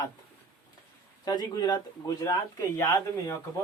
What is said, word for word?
अच्छा जी, गुजरात गुजरात के याद में अकबर